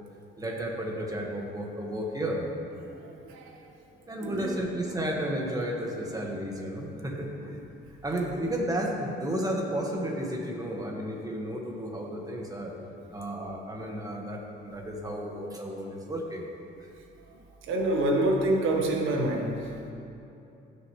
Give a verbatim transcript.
let that particular chat work, work, work here, and would have simply sat and enjoyed the salaries, you know. I mean, even that, those are the possibilities if you know. I mean, if you know to do how the things are. Uh, I mean, uh, that that is how the world is working. And one more thing comes in my mind.